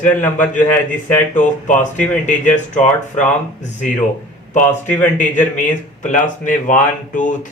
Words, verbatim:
Natural number जो है the set of positive integer start from zero. Positive integer means plus में one two